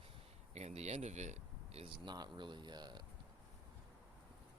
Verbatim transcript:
and the end of it is not really uh,